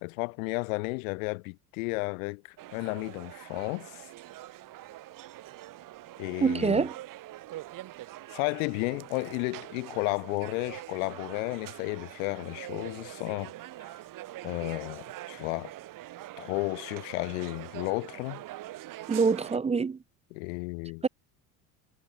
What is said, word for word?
Les trois premières années, j'avais habité avec un ami d'enfance et Ok. ça a été bien. On- il, est- il collaborait, je collaborais, on essayait de faire les choses sans, euh, tu vois, trop surcharger l'autre. L'autre, oui. Et